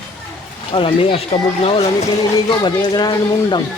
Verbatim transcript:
Oh, lami as kabog na. Oh, lami kaliligo. Ba't yung ganahan mundang.